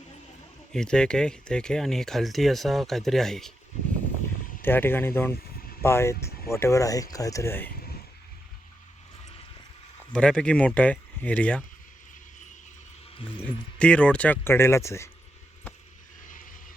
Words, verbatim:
इथे एक आहे, इथे एक आहे आणि हे खालती असा काहीतरी आहे. त्या ठिकाणी दोन पाय आहेत, व्हॉट एव्हर आहे, काहीतरी आहे. बऱ्यापैकी मोठा आहे एरिया. ती रोडच्या कडेलाच आहे.